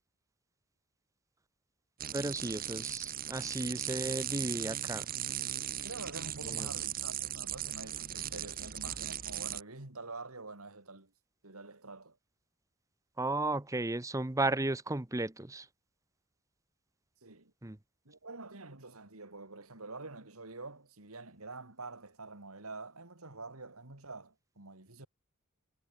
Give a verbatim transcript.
Pero sí, eso es, así se divide acá. Sí, creo que es un poco más Eh, arbitrario, o sea, me parece que no hay criterios, sino que más bien es como, bueno, vivís en tal barrio, bueno, es de tal, de tal estrato. oh, ok, es- son barrios completos. Sí. Mm, Después no tiene mucho sentido, porque por ejemplo el barrio en el que yo vivo, si bien gran parte está remodelada, hay muchos barrios, hay muchos como edificios